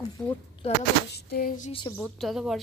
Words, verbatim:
बहुत ज़्यादा बारिश तेज़ी से बहुत ज़्यादा बारिश